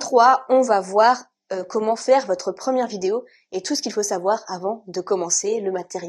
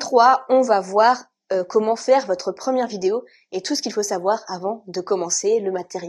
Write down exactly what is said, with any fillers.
trois, on va voir euh, comment faire votre première vidéo et tout ce qu'il faut savoir avant de commencer, le matériel.